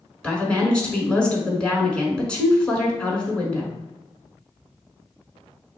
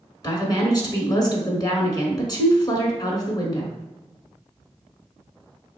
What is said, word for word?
Diva managed to beat most of them down again, but two fluttered out of the window.